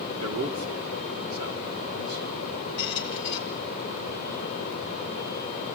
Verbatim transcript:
their roots.